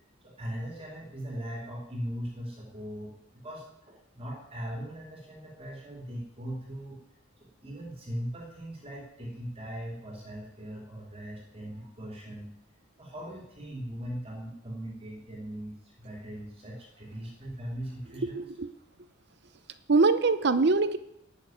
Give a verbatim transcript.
So another challenge is the lack of emotional support because not everyone understands the pressure they go through. So even simple things like taking time for self-care or rest can be questioned. So how do you think women com- communicate their needs better in such traditional family situations? Women can communicate